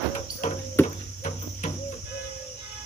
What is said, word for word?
(no speech)